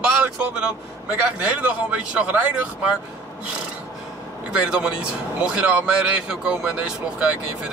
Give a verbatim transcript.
baal ik van en dan ben ik eigenlijk de hele dag al een beetje chagrijnig, maar ik weet het allemaal niet. Mocht je nou uit mijn regio komen en deze vlog kijken en je vindt